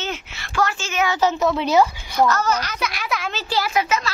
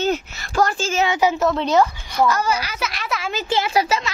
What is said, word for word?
पर्सि देखाउँछन् त्यो भिडियो अब आज आज हामी त्यहाँ